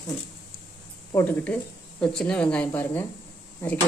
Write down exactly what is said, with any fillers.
போட்டுக்கிட்டு ஒரு சின்ன வெங்காயம் பாருங்கள் நறுக்கி